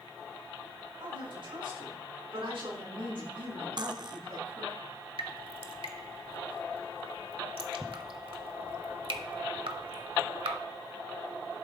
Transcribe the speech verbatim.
I'll have to trust you, but I shall have means of even out if you play correct.